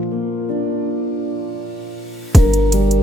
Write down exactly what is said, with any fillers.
(no speech)